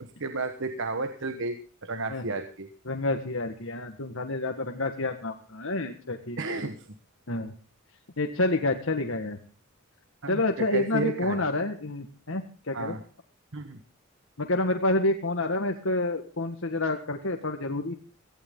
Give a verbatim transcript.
उसके बाद से कहावत चल गई रंगा हाँ, सियार की। रंगा सियार की, हाँ तुम थाने जाते रंगा सियार नाम है। अच्छा ठीक है, हाँ ये अच्छा लिखा है, अच्छा लिखा है यार। चलो अच्छा, एक ना अभी फोन आ रहा है, हैं क्या कह रहे हो? मैं कह रहा हूँ मेरे पास अभी एक फोन आ रहा है, मैं इसको फोन से जरा करके थोड़ा जरूरी